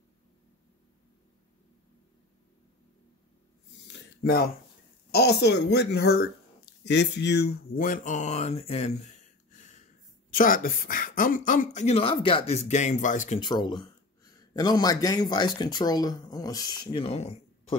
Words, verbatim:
Now, also, it wouldn't hurt if you went on and tried to, I'm, I'm, you know, I've got this Game Vice controller, and on my Game Vice controller, I'm gonna, you know, I'm gonna put